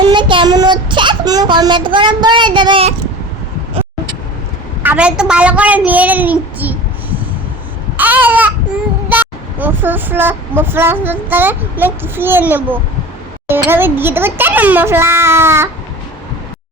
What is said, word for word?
কেমন হচ্ছে তুমি কমেন্ট করে বলে দেবে। আমরা তো ভালো করে নিয়ে নিচ্ছি। মশলা মশলা কিছু নিয়ে নেবো, এভাবে দিয়ে দেবো মশলা।